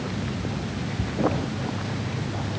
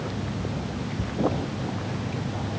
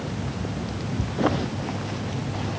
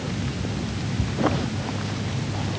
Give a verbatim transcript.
(no speech)